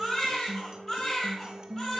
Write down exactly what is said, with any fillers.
(no speech)